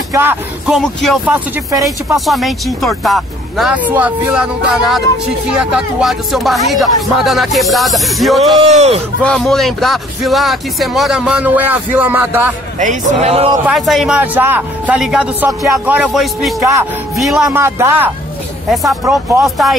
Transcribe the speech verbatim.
Como que eu faço diferente pra sua mente entortar? Na sua vila não dá nada, Chiquinha tatuado, seu barriga manda na quebrada. E outra oh! Vamos lembrar, vila aqui cê mora, mano, é a Vila Madá. É isso mesmo, oh. Meu parça aí, Majá, tá ligado? Só que agora eu vou explicar. Vila Madá, essa proposta aí